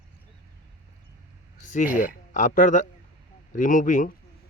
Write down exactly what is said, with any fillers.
See here, after the removing